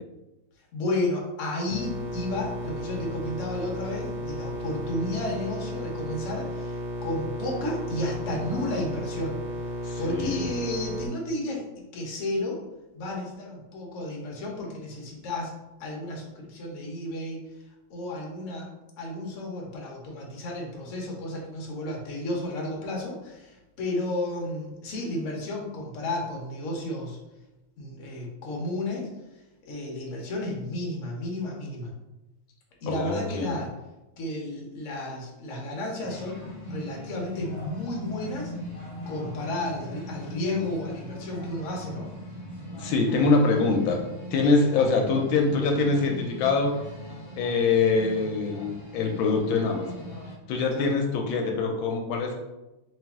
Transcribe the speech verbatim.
Bueno, ahí iba lo que yo te comentaba la otra vez, de la oportunidad de negocio de comenzar con poca y hasta nula inversión. Porque sí. no te diría que cero, vas a necesitar un poco de inversión porque necesitas alguna suscripción de eBay o alguna, algún software para automatizar el proceso, cosa que no se vuelva tedioso a largo plazo. Pero sí, la inversión comparada con negocios eh, comunes, eh, la inversión es mínima, mínima, mínima. Y la verdad Ok. que, la, que las, las ganancias son relativamente muy buenas comparadas al, al riesgo o a la inversión que uno hace, ¿no? Sí, tengo una pregunta. Tienes, o sea, tú, tien- tú ya tienes identificado eh, el producto en Amazon. Tú ya tienes tu cliente, pero ¿cómo- ¿cuál es